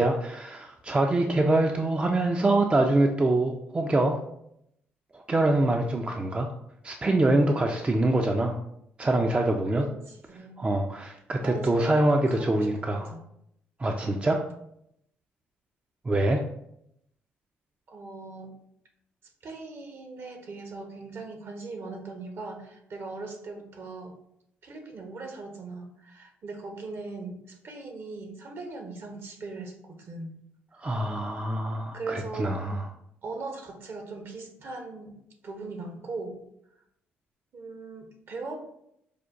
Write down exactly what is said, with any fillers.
자기 개발도 하면서 나중에 또 혹여, 혹여라는 말이 좀 그런가? 스페인 여행도 갈 수도 있는 거잖아. 사람이 살다 보면. 그치. 어, 그때 또 맞아. 사용하기도 좋으니까. 추천해줘. 아, 진짜? 왜? 어, 스페인에 대해서 굉장히 관심이 많았던 이유가 내가 어렸을 때부터 필리핀에 오래 살았잖아. 근데 거기는 스페인이 삼백 년 이상 지배를 했었거든. 아, 그래서 그랬구나. 언어 자체가 좀 비슷한 부분이 많고, 음, 배워